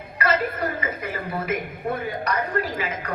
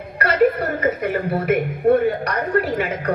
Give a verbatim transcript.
கதை பொறுக்க செல்லும் போது ஒரு அறுவடை நடக்கும்.